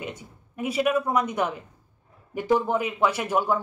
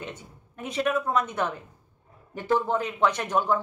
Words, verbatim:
পেয়েছি, নাকি সেটারও প্রমাণ দিতে হবে যে তোর বরের পয়সায় জল গরম